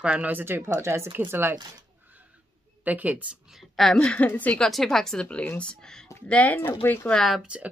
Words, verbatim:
background noise. I do apologise. The kids are like, they're kids. Um, so you got two packs of the balloons. Then we grabbed a